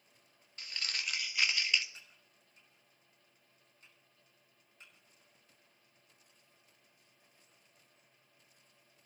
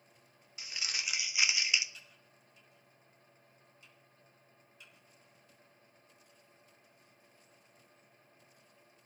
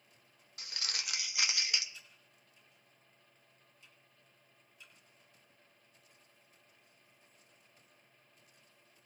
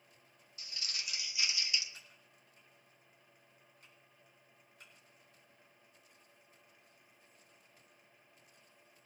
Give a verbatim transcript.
(no speech)